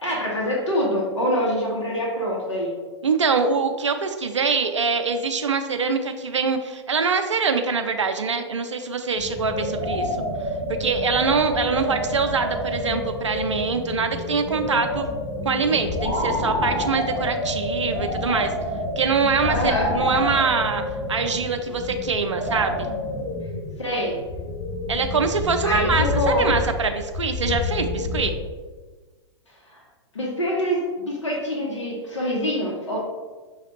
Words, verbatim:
É, pra fazer tudo, ou não, a gente já compra já pronto daí? Então, o que eu pesquisei, é, existe uma cerâmica que vem. Ela não é cerâmica, na verdade, né? Eu não sei se você chegou a ver sobre isso. Porque ela não, ela não pode ser usada, por exemplo, para alimento, nada que tenha contato com alimento. Tem que ser só a parte mais decorativa e tudo mais. Porque não é uma, ce- Aham, não é uma argila que você queima, sabe? sei. Ela é como se fosse uma Aí, massa. Sabe tipo, massa para biscuit? Você já fez biscuit? biscoito, aqueles biscoitinhos de sorrisinho?